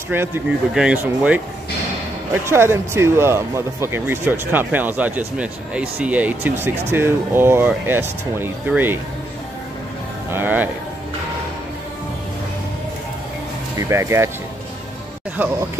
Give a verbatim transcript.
Strength, you can either gain some weight or try them two uh, motherfucking research compounds I just mentioned, A C A two sixty-two or S twenty-three. Alright. Be back at you. Oh, okay.